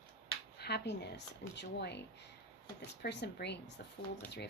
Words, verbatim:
happiness and joy that this person brings. The Fool, the Three of